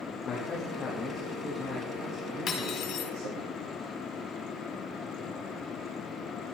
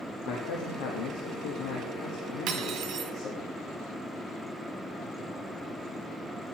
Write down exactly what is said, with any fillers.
My first cabinet is my